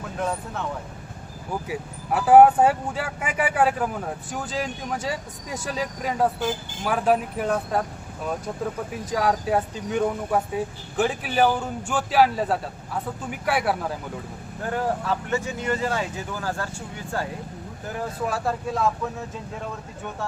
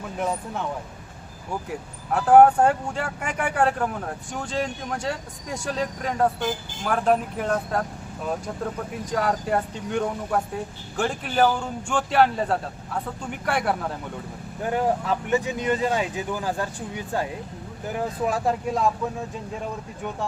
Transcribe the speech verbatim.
मंडळाचं नाव आहे. ओके. आता साहेब उद्या काय काय कार्यक्रम होणार आहेत? शिवजयंती म्हणजे स्पेशल एक ट्रेंड असतोय, मर्दानी खेळ असतात, छत्रपतींची आरती असते, मिरवणूक असते, गड किल्ल्यावरून ज्योती आणल्या जातात. असं तुम्ही काय करणार आहे मलवडीमध्ये? तर आपलं जे नियोजन आहे जे दोन हजार चोवीस आहे, तर सोळा तारखेला आपण जंजिरावरती ज्योत